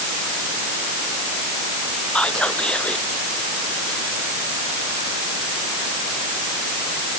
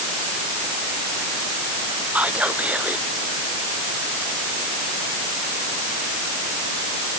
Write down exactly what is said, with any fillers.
I don't hear it.